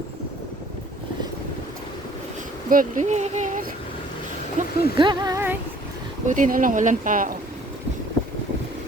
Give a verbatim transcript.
Balik. Naku guys. Buti na lang walang tao.